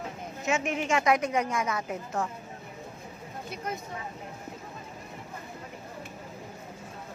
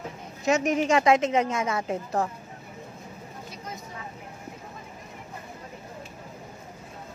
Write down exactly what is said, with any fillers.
Sir, dili ka tayo, tignan nga natin to.